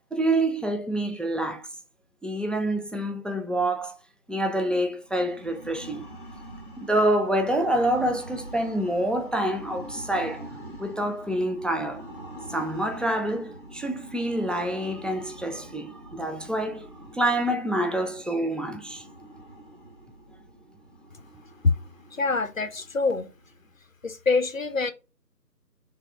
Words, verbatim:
really helped me relax. Even simple walks near the lake felt refreshing. The weather allowed us to spend more time outside without feeling tired. Summer travel should feel light and stress free. That's why climate matters so much. Yeah, that's true. Especially when